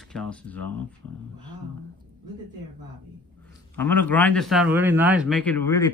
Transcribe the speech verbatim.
calces off. Uh, wow. So. Look at there, Bobby. I'm going to grind this down really nice, make it really